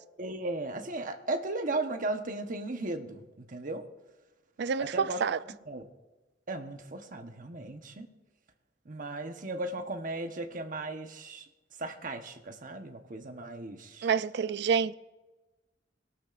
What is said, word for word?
É, assim, é até legal porque ela tem, tem um enredo, entendeu? Mas é muito Até gosto de forçado. uma- É muito forçado, realmente. Mas, assim, eu gosto de uma comédia que é mais sarcástica, sabe? Uma coisa mais. Mais inteligente.